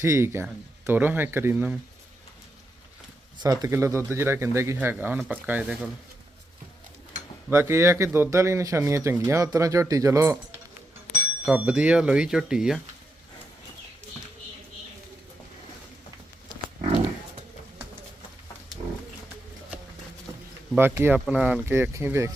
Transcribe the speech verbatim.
ਠੀਕ ਹੈ, ਤੋਰੋ ਹਾਂ ਇੱਕ ਵਾਰੀ ਇਹਨਾਂ ਨੂੰ। ਸੱਤ ਕਿਲੋ ਦੁੱਧ ਜਿਹੜਾ ਕਹਿੰਦਾ ਕਿ ਹੈਗਾ ਹੁਣ ਪੱਕਾ ਇਹਦੇ ਕੋਲ। ਬਾਕੀ ਇਹ ਆ ਕਿ ਦੁੱਧ ਵਾਲੀ ਨਿਸ਼ਾਨੀਆਂ ਚੰਗੀਆਂ। ਉਸ ਤਰ੍ਹਾਂ ਝੋਟੀ ਚਲੋ ਕੱਬਦੀ ਆ, ਲੋਹੀ ਝੋਟੀ ਆ। ਬਾਕੀ ਆਪਣਾ ਆਣ ਕੇ ਅੱਖੀਂ ਵੇਖ